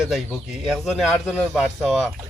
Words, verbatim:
যাইব কি একজনে আটজনের বাড় চাওয়া